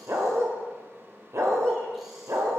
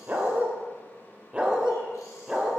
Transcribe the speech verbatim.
(no speech)